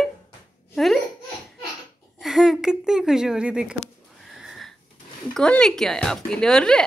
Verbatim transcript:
अरे कितनी खुश हो रही, देखो कौन लेके आया आपके लिए। अरे